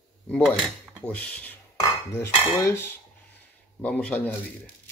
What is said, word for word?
Bueno, pues después vamos a añadir